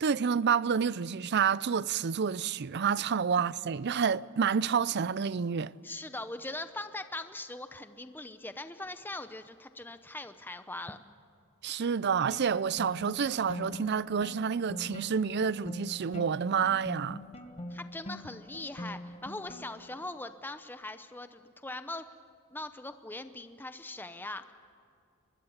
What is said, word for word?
对，《天龙八部》的那个主题曲是他作词作曲，然后他唱的，哇塞，就很蛮超前的他那个音乐。是的，我觉得放在当时我肯定不理解，但是放在现在，我觉得就他真的太有才华了。是的，而且我小时候最小的时候听他的歌是他那个《秦时明月》的主题曲，我的妈呀！他真的很厉害。然后我小时候，我当时还说，就突然冒冒出个胡彦斌，他是谁呀、啊？